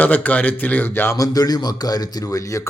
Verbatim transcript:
കാര്യത്തിൽ ജാമന്തളിയും അക്കാര്യത്തിൽ വലിയ